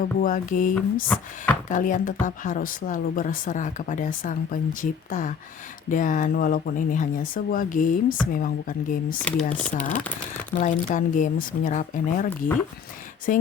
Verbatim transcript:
sebuah games, kalian tetap harus selalu berserah kepada Sang Pencipta. Dan walaupun ini hanya sebuah games, memang bukan games biasa, melainkan games menyerap energi, sehingga